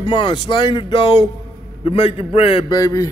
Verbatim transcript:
Come on, slang the dough to make the bread, baby.